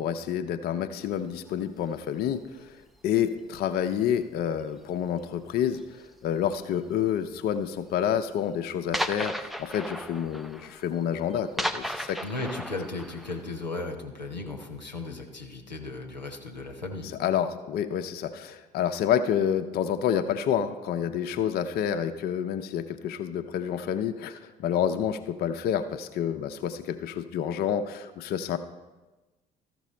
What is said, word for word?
pour essayer d'être un maximum disponible pour ma famille et travailler euh, pour mon entreprise euh, lorsque eux soit ne sont pas là, soit ont des choses à faire. En fait, je fais mon, je fais mon agenda, quoi. C'est ça que... Oui, tu cales, tes, tu cales tes horaires et ton planning en fonction des activités de, du reste de la famille. Alors, oui, oui, c'est ça. Alors, c'est vrai que de temps en temps, il n'y a pas le choix, hein. Quand il y a des choses à faire et que même s'il y a quelque chose de prévu en famille, malheureusement, je ne peux pas le faire parce que bah, soit c'est quelque chose d'urgent ou soit c'est un